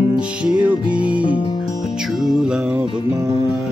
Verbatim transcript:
She'll be a true love of mine.